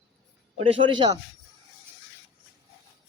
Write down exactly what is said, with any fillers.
ওটা সরিষা।